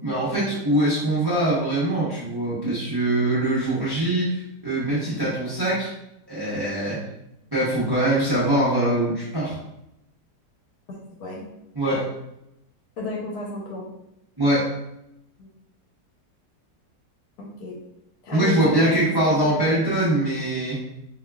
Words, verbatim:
Mais en fait, où est-ce qu'on va vraiment, tu vois? Parce que le jour J, euh, même si t'as ton sac, euh, bah, faut quand même savoir euh, où tu pars. Ouais, ouais. Moi, je vois bien quelque part dans Beldon, mais